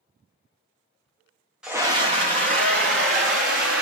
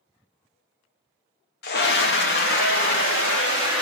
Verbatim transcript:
(no speech)